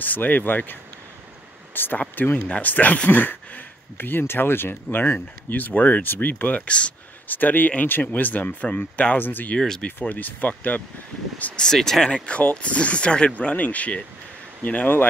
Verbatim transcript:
slave. Like, stop doing that stuff. Be intelligent, learn, use words, read books, study ancient wisdom from thousands of years before these fucked up satanic cults started running shit, you know, like